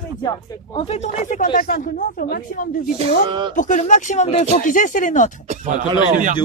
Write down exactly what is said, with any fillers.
Médias. On fait tourner ces contacts entre nous, on fait au maximum de vidéos pour que le maximum d'infos qu'ils aient, c'est les nôtres. Voilà. Alors,